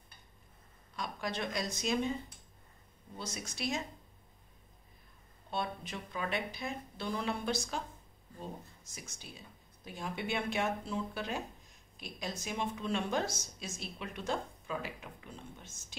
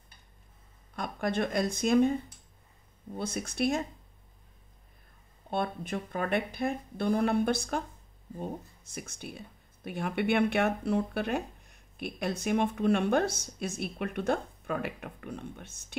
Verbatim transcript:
आपका जो एलसीएम है वो सिक्सटी है और जो प्रोडक्ट है दोनों नंबर्स का वो सिक्सटी है। तो यहाँ पे भी हम क्या नोट कर रहे हैं कि LCM of two numbers is equal to the product of two numbers. ठीक।